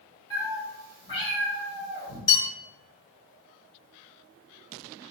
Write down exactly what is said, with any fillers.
(no speech)